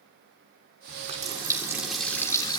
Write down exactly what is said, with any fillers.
(no speech)